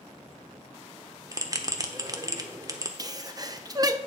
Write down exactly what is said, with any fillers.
(no speech)